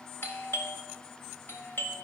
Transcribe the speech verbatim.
(no speech)